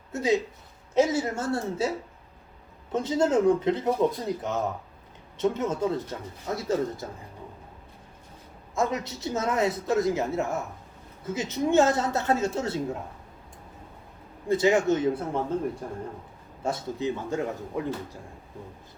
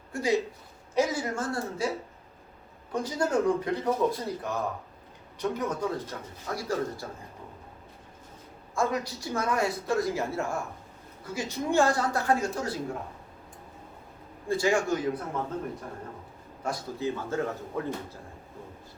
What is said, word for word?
근데 엘리를 만났는데 펀치넬로는 별일 별거 없으니까 전표가 떨어졌잖아요. 악이 떨어졌잖아요. 악을 짓지 마라 해서 떨어진 게 아니라 그게 중요하지 않다 하니까 떨어진 거라. 근데 제가 그 영상 만든 거 있잖아요. 다시 또 뒤에 만들어가지고 올린 거 있잖아요. 그